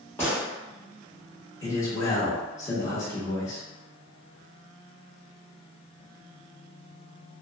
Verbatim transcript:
"It is well," said the husky voice.